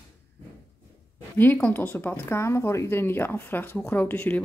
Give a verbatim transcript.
Hier komt onze badkamer. Voor iedereen die je afvraagt hoe groot is jullie